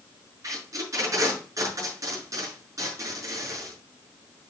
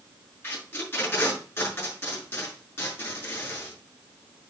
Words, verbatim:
(no speech)